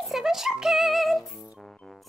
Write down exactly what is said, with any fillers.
seven shortcuts.